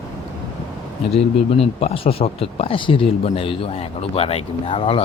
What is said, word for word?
rail બેલ બને પાછો શોખ તો પાછી રેલ બનાવી જો અહીંયા આગળ ઊભા રાખીને હાલો હાલો